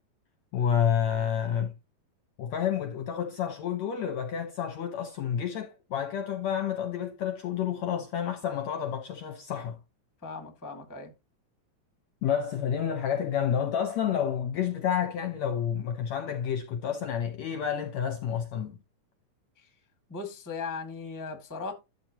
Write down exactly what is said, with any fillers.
و وفاهم وت- وتاخد تسع شهور دول، يبقى كده تسع شهور تقصوا من جيشك، وبعد كده تروح بقى يا عم تقضي بقية التلات شهور دول وخلاص، فاهم؟ أحسن ما تقعد اربعتاشر شهر في الصحراء. فاهمك فاهمك ايوه. بس فدي من الحاجات الجامدة. وانت اصلا لو الجيش بتاعك، يعني لو ما كانش عندك جيش، كنت اصلا يعني ايه بقى اللي انت راسمه اصلا؟ بص يعني بصراحة